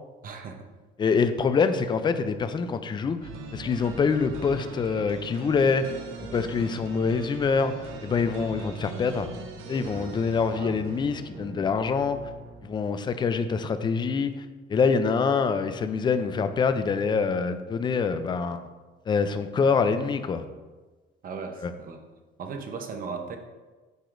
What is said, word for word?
Et et le problème, c'est qu'en fait, il y a des personnes quand tu joues, parce qu'ils ont pas eu le poste, heu, qu'ils voulaient, ou parce qu'ils sont de mauvaise humeur, et ben, ils vont ils vont te faire perdre. Tu sais, ils vont donner leur vie à l'ennemi, ce qui donne de l'argent, ils vont saccager ta stratégie. Et là, il y en a un, heu, il s'amusait à nous faire perdre, il allait, heu, donner, heu, ben, heu, son corps à l'ennemi, quoi. Ah voilà, c'est Ouais. ouais. En fait, tu vois, ça me rappelle